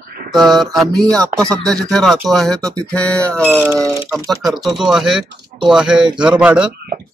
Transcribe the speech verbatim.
तर आम्ही आता सध्या जिथे राहतो आहे तर तिथे आमचा खर्च जो आहे तो आहे घर भाडं,